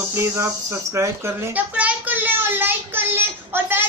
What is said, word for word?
please आप subscribe कर लें, सब्सक्राइब कर लें और लाइक कर लें और